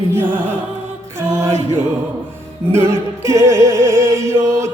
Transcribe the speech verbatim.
약하여 늘 깨어